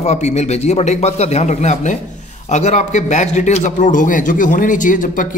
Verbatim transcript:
आप ईमेल भेजिए। बट एक बात का ध्यान रखना है आपने, अगर आपके बैच डिटेल्स अपलोड हो गए, जो कि होने नहीं चाहिए जब तक कि